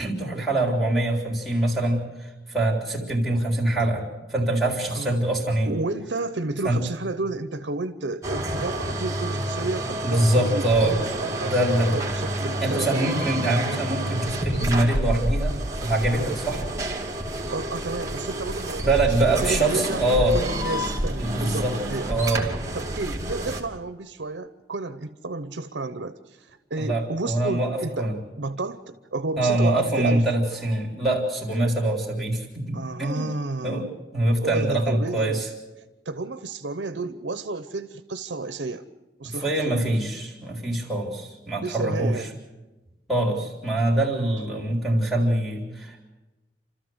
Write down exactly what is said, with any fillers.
تروح الحلقه أربعمية وخمسين مثلا، فانت سبت مئتين وخمسين حلقه، فانت مش عارف الشخصيات دي اصلا ايه. وانت في ال مئتين وخمسين حلقه دول انت كونت ارتباط كتير كل شخصيه بالظبط. اه ده انت مثلا ممكن يعني مثلا ممكن تشوف الماليه لوحديها عجبتك صح؟ اه تمام، بس انت ممكن بالك بقى بالشخص. اه بالظبط. اه طب ايه نطلع على ون بيس شويه. كونان، انت طبعا بتشوف كونان دلوقتي. لا وبص انا موقف انت كونان. بطلت هو بس اه انت موقفه وقفت من ثلاث سنين. لا سبعمية وسبعة وسبعين. اها وقفت عند رقم أربعمية. كويس. طب هما في ال سبعمية دول وصلوا لفين في القصه الرئيسيه؟ وصلوا لحد فيا فين؟ مفيش مفيش خالص، ما لسه نهايه اتحركوش يعني. خالص. ما ده اللي ممكن نخلي